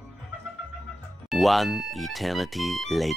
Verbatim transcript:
One eternity later.